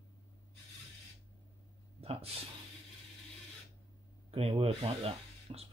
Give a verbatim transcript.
that's going to work like that, I suppose.